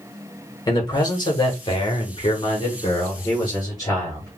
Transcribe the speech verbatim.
In the presence of that fair and pure-minded girl he was as a child.